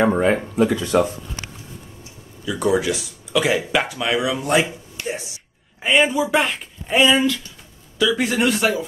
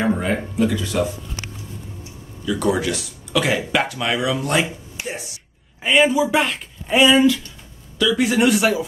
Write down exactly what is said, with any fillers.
camera, right? Look at yourself. You're gorgeous. Okay, back to my room like this. And we're back. And third piece of news is I